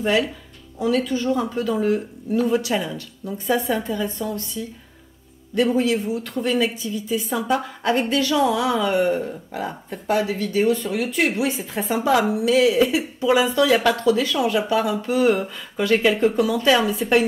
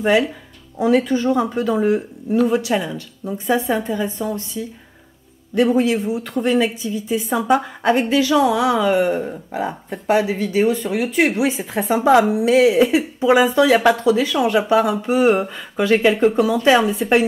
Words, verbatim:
nouvelle, on est toujours un peu dans le nouveau challenge. Donc ça, c'est intéressant aussi. Débrouillez-vous, trouvez une activité sympa avec des gens. Hein, euh, voilà, faites pas des vidéos sur YouTube. Oui, c'est très sympa, mais pour l'instant, il n'y a pas trop d'échanges, à part un peu euh, quand j'ai quelques commentaires. Mais c'est pas une